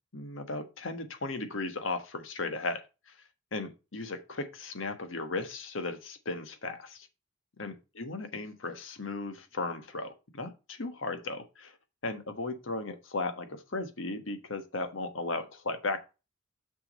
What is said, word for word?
mm, about ten to twenty degrees off from straight ahead, and use a quick snap of your wrist so that it spins fast. And you want to aim for a smooth, firm throw, not too hard though, and avoid throwing it flat like a frisbee because that won't allow it to fly back.